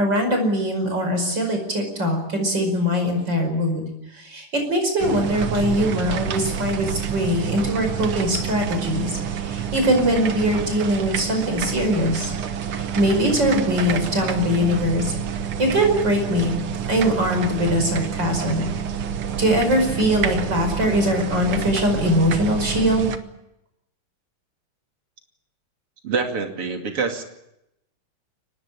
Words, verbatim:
A random meme or a silly TikTok can save my entire mood. It makes me wonder why humor always finds its way into our coping strategies, even when we are dealing with something serious. Maybe it's our way of telling the universe, you can't break me, I am armed with a sarcasm. Do you ever feel like laughter is our unofficial emotional shield? Definitely, because